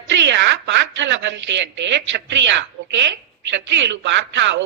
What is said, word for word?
క్షత్రియ పార్థ లభంతే అంటే క్షత్రియ ఓకే క్షత్రియులు పార్థ